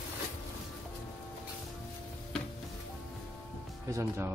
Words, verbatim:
회전자와